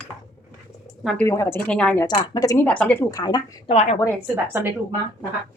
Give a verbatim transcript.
น้ำเกี๊ยวหงแอลก็จะเฮ็ดง่ายๆเนี่ยจ้ะมันก็จะมีแบบสำเร็จรูปขายนะแต่ว่าแอลบ่ได้ซื้อแบบสำเร็จรูปมานะคะ